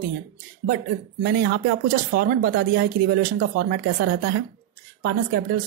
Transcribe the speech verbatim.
हैं। बट मैंने यहाँ पे आपको जस्ट फॉर्मेट बता दिया है कि रिवैल्यूएशन का फॉर्मेट कैसा रहता है। Partners capital